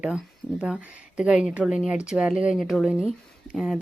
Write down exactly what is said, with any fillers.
കേട്ടോ. ഇനിയിപ്പോൾ ഇത് കഴിഞ്ഞിട്ടുള്ളൂ, ഇനി അടിച്ചു വാരൽ കഴിഞ്ഞിട്ടുള്ളൂ. ഇനി